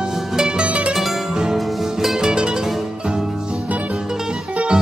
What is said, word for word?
(no speech)